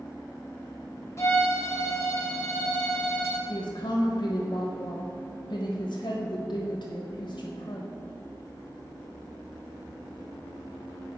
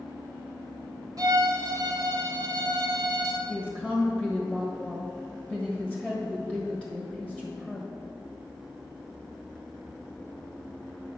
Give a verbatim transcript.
He is calm, repeated Bucklaw, bending his head with the dignity of an Eastern prelate.